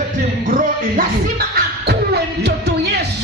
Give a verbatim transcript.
grow in you. Lazima akuwe mtoto Yesu.